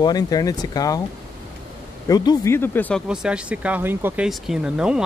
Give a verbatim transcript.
Fora interna desse carro. Eu duvido, pessoal, que você ache esse carro aí em qualquer esquina. Não